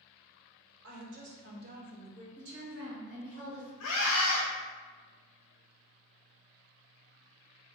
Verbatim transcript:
I had just come down from the great... He turned around and beheld a...